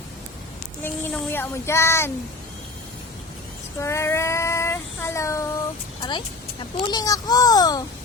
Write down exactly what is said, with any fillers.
Ilang ginunguya mo dyan? Squirrel! Hello! Aray, napuling ako!